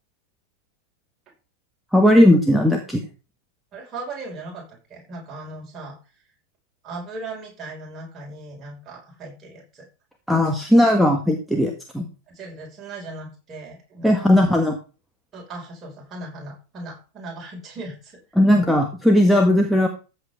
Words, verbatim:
ハバリウムってなんだっけ？あれ、ハーバリウムじゃなかったっけ？なんかあのさ、油みたいな中になんか入ってるやつ。ああ、花が入ってるやつか。違う違う、砂じゃなくて、え、花花。そうあ、そうそう、花、花、花、花が入ってるやつ。あ、なんか、プリザーブドフラワー